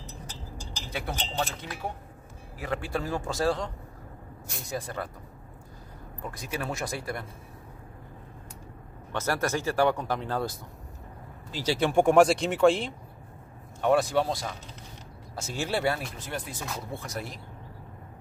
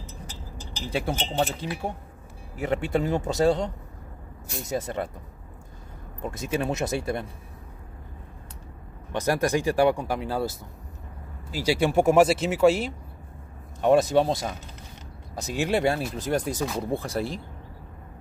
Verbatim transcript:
inyecto un poco más de químico y repito el mismo proceso que hice hace rato, porque sí tiene mucho aceite, vean, bastante aceite, estaba contaminado esto. Inyecté un poco más de químico ahí. Ahora sí vamos a, a seguirle, vean, inclusive hasta hizo burbujas ahí.